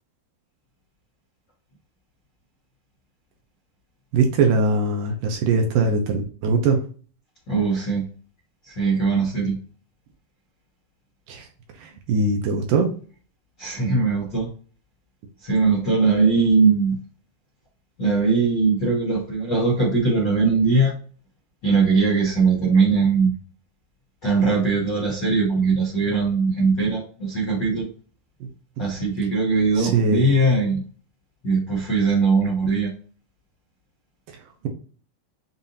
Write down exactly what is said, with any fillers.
¿Viste la, la serie esta del Eternauta? Oh, sí, sí, qué buena serie. ¿Y te gustó? Sí, me gustó. Sí, me gustó, la vi, la vi, creo que los primeros dos capítulos los vi en un día y no quería que se me terminen tan rápido toda la serie porque la subieron entera, los seis capítulos. Así que creo que vi dos un Sí. día y, y después fui yendo uno por día.